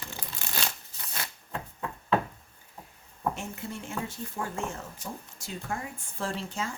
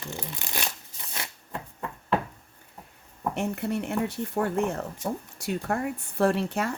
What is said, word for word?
Incoming energy for Leo. Oh, two cards. Floating cat.